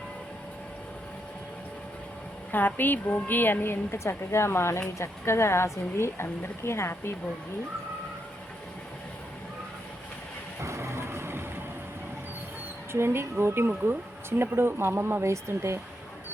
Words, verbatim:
Happy Bhogi అని ఎంత చక్కగా మానవి చక్కగా రాసింది. అందరికీ హ్యాపీ భోగి. చూడండి గోటి ముగ్గు చిన్నప్పుడు మా అమ్మమ్మ వేస్తుంటే